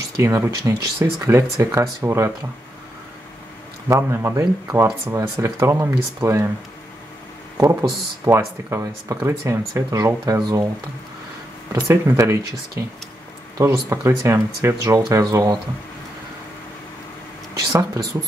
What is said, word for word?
наручные часы из коллекции Casio Retro. Данная модель кварцевая с электронным дисплеем. Корпус пластиковый с покрытием цвета желтое золото. Браслет металлический, тоже с покрытием цвета желтое золото. В часах присутствует